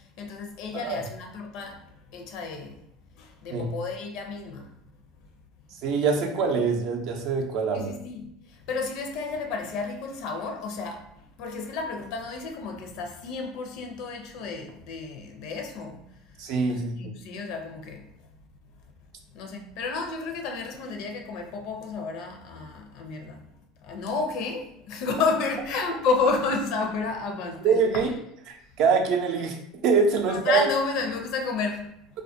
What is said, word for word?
Entonces ella le hace una torta hecha de, de Sí, popó de ella misma. sí, ya sé cuál es, ya, ya sé de cuál Sí, sí, hablas. sí. Pero si ves que a ella le parecía rico el sabor, o sea, porque es que la pregunta no dice como que está cien por ciento hecho de, de, de eso. Sí, Entonces, sí, sí, sí. sí, o sea, como que, no sé. Pero no, yo creo que también respondería que comer popó con sabor a, a, a mierda. Ah, no, ¿qué? Comer popó con sabor a, a Ok, pastel. ok. Cada quien elige. Eso no está. Ah, no, pues a mí me gusta comer